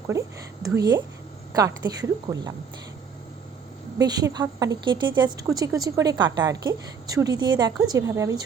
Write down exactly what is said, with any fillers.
করে ধুয়ে কাটতে শুরু করলাম। বেশিরভাগ মানে কেটে জাস্ট কুচি কুচি করে কাটা আর কি, ছুরি দিয়ে দেখো যেভাবে আমি